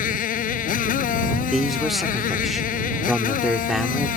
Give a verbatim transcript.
These were suckerfish from the third family of